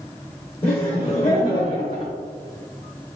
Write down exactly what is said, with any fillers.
(no speech)